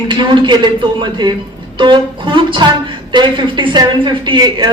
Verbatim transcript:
Include केले तो मध्ये, तो खूप छान. ते फिफ्टी सेवन फिफ्टी